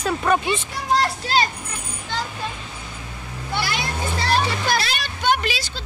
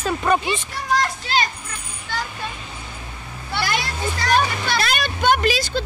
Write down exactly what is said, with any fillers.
Ten propust. Dają po blisku